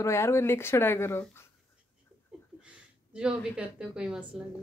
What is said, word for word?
यार वो लिख छड़ा करो जो भी करते हो कोई मसला नहीं।